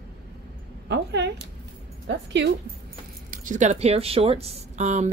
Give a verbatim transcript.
Okay, that's cute. She's got a pair of shorts. Um,